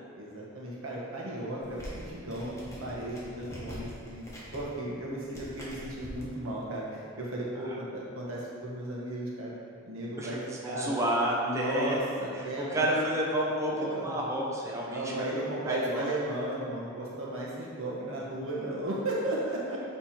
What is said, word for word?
Exatamente, cara, eu carioca, mexicão, parede, todo mundo. Porque eu me senti, eu fiquei me sentindo muito mal, cara. Eu falei, pô, acontece com meus amigos, cara. Nego vai ficar. Zoar, né? O cara vai levar um copo do Marrocos, realmente. Vai levar um copo do Marrocos, não posso tomar esse copo na rua, não.